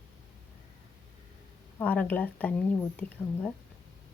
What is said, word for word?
அரை கிளாஸ் தண்ணி ஊற்றிக்கோங்க.